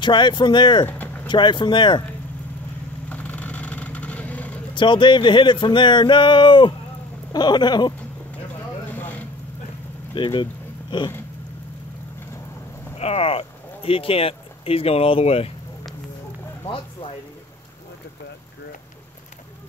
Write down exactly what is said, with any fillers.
Try it from there. Try it from there. Tell Dave to hit it from there. No! Oh no. David. Oh, he can't. He's going all the way. Mud sliding. Look at that grip.